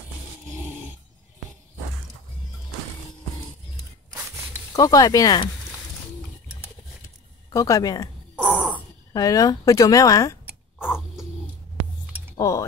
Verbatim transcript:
哥哥喺邊啊？哥哥喺邊啊？係咯，去做咩話？哦。